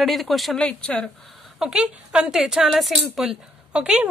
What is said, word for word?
ఇది క్వశ్చన్ లో ఇచ్చారు. ఓకే, అంతే, చాలా సింపుల్. ఓకే.